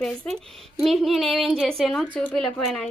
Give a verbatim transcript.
చెప్పేసి మీకు నేనేమేం చేసానో చూపిలేకపోయానండి.